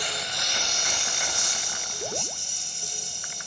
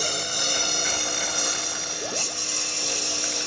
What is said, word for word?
(no speech)